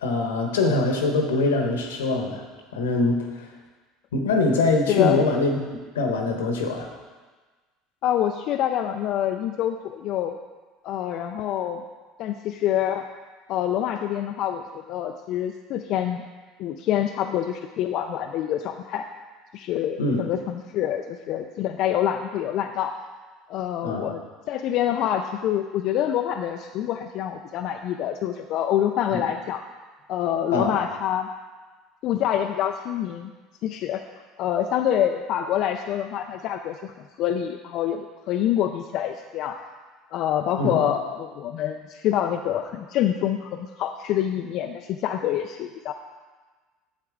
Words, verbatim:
呃，正常来说都不会让人失望的。反正，那你在去罗这个马那边要玩了多久啊？啊，我去大概玩了一周左右，呃，然后但其实呃罗马这边的话，我觉得其实四天五天差不多就是可以玩完的一个状态，就是整个嗯，城市就是基本该游览的会游览到。呃，我啊，在这边的话，其实我觉得罗马的食物还是让我比较满意的，就整个欧洲范围来讲。呃，罗马啊，它物价也比较亲民，其实呃，相对法国来说的话，它价格是很合理，然后也和英国比起来也是这样。呃，包括嗯，呃我们吃到那个很正宗、很好吃的意面，但是价格也是比较。